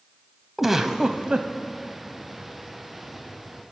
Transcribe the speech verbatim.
(no speech)